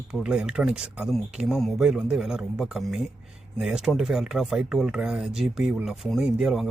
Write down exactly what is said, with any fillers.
இப்போ உள்ள எலக்ட்ரானிக்ஸ், அதுவும் முக்கியமாக மொபைல் வந்து விலை ரொம்ப கம்மி. இந்த S twenty five ultra five twelve GB உள்ள ஃபோனு இந்தியாவில் வாங்க